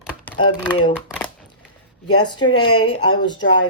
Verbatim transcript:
of you. Yesterday, I was driving.